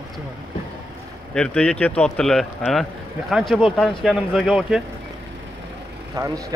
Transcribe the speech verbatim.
Ertaga ketyaptilar. Mana qancha bo'ldi tanishganimizga aka? Tanishgan